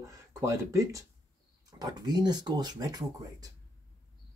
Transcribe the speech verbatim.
quite a bit, but Venus goes retrograde.